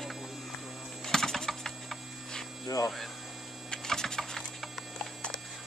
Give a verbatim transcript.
Ja.